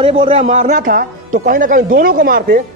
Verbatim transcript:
बोल रहे हैं मारना था तो कहीं ना कहीं दोनों को मारते।